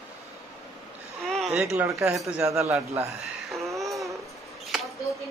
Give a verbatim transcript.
एक लड़का है तो ज्यादा लाडला है।